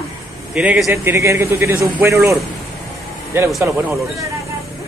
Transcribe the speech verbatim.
Tiene que ser, tiene que ser que tú tienes un buen olor. Ya le gustan los buenos olores.